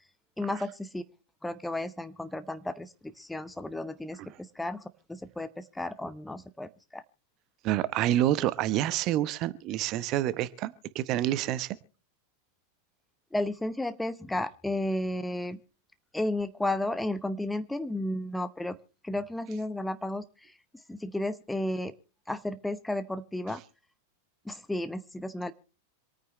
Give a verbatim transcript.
y más accesible. Creo que vayas a encontrar tanta restricción sobre dónde tienes que pescar, sobre dónde se puede pescar o no se puede pescar. Claro, hay lo otro, allá se usan licencias de pesca, hay que tener licencia. La licencia de pesca eh, en Ecuador, en el continente, no, pero creo que en las Islas Galápagos, si si quieres eh, hacer pesca deportiva, sí necesitas una